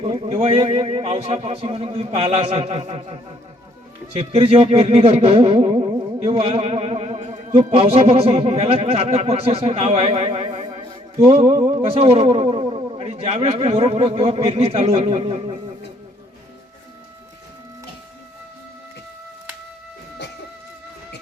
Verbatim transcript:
तेव्हा एक पावसा पक्षी म्हणून तुम्ही पाहिला असेल, शेतकरी जेव्हा पेरणी करतो तेव्हा तो पावसा पक्षी, त्याला चातक पक्षी असं नाव आहे, तो कसा ओरडतो आणि ज्यावेळेस तो ओरडतो तेव्हा पेरणी चालू होते.